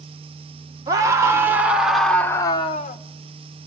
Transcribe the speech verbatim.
Ah!